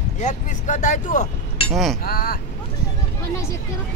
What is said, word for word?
एक पीस कदाय तू. हम्म. हा.